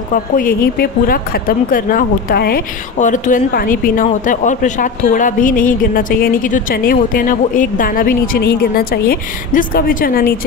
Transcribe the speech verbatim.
को आपको यहीं पे पूरा ख़त्म करना होता है और तुरंत पानी पीना होता है। और प्रसाद थोड़ा भी नहीं गिरना चाहिए, यानी कि जो चने होते हैं ना वो एक दाना भी नीचे नहीं गिरना चाहिए। जिसका भी चना नीचे